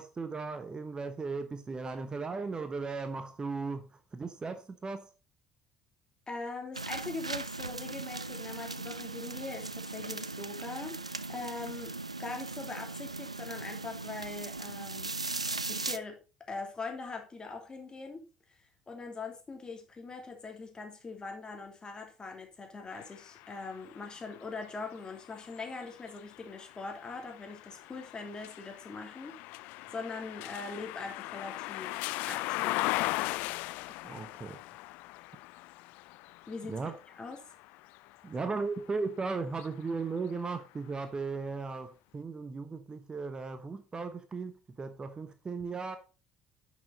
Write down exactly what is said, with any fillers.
Machst du da irgendwelche, bist du in einem Verein oder machst du für dich selbst etwas? Ähm, das Einzige, wo ich so regelmäßig mehrmals die Woche hingehe, ist tatsächlich Yoga. Ähm, gar nicht so beabsichtigt, sondern einfach, weil ähm, ich hier äh, Freunde habe, die da auch hingehen. Und ansonsten gehe ich primär tatsächlich ganz viel wandern und Fahrradfahren et cetera. Also ich ähm, mache schon, oder joggen, und ich mache schon länger nicht mehr so richtig eine Sportart, auch wenn ich das cool fände, es wieder zu machen, sondern äh, lebe einfach relativ aktiv. Okay. Wie sieht es ja. aus? Ja, bei mir ist auch, ich habe früher mehr gemacht. Ich habe als Kind und Jugendlicher Fußball gespielt, bis etwa fünfzehn Jahre.